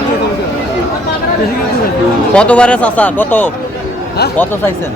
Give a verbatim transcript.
কত বারে চাচা কত কত চাইছেন?